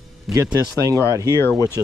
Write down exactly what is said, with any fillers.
get this thing right here, which is